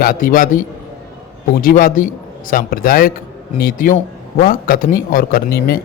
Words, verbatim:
जातिवादी, पूंजीवादी, सांप्रदायिक नीतियों व कथनी और करनी में